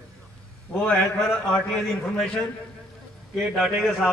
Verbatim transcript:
वो as per R T I की information के डाटे के हिसाब